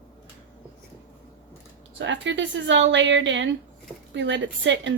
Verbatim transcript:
So after this is all layered in, we let it sit in